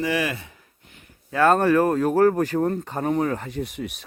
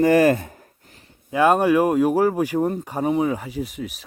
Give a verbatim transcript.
네, 양을 요, 요걸 보시면 가늠을 하실 수 있을